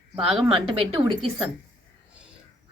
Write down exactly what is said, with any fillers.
బాగా మంట పెట్టి ఉడికిస్తాను.